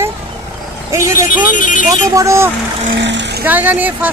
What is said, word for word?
এই যে দেখুন কত বড় জায়গা নিয়ে